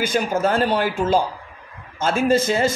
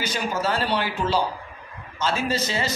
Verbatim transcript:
വിഷയം പ്രധാനമായിട്ടുള്ള അതിൻ്റെ ശേഷം